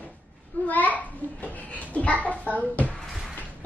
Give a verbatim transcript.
What? You got the phone.